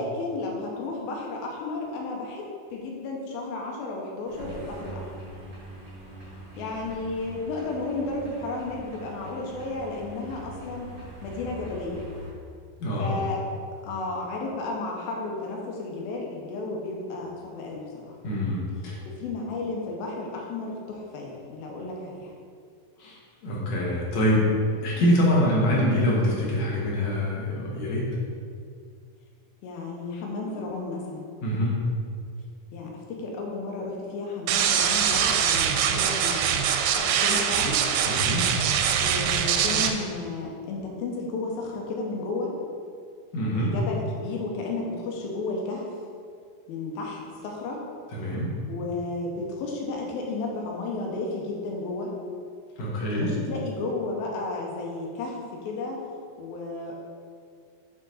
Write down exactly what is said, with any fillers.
لكن لو هتروح بحر أحمر أنا باحب جدًا في شهر عشرة وحداشر البحر الأحمر. يعني نقدر نقول إن درجة الحرارة هناك بتبقى معقولة شوية لإنها أصلًا مدينة جبلية. ف آه. آه، عارف بقى مع حَر وتنفُّس الجبال الجو بيبقى صعب أوي بصراحة. إمم. وفي معالم في البحر الأحمر تحفة يعني لو أقول لك عليها. أوكي. طيب احكِ لي طبعًا عن المعالم دي لو تفتكري حاجة منها يا ريت. يعني حمام فرعون مثلًا. اهم. يعني أفتكر أول مرّة رُحت فيها حمام فرعون ده كان حوالي سِن سَنة. اهم. وكان أنت بتنزل جوّه صخرة كده من جوّه، اهم. الجبل كبير وكأنك بتخش جوّه الكهف من تحت الصخرة، تمام. وبتخش بقى تلاقي نبع مَيّة دافي جدًا جوّه، أوكي. وتخش تلاقي جوّه بقى زي كهف كده و